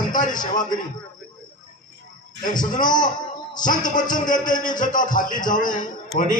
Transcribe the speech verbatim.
संतांनी सेवा करी। एक सजनो संत बच्चन देते जगह खाली जावे कोनी